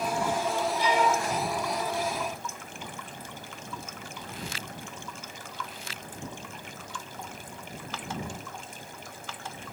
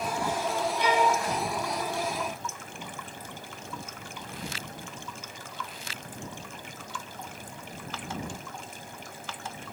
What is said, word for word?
(no speech)